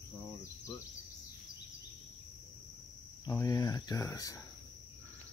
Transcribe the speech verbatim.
Oh, his foot. Oh yeah, it does.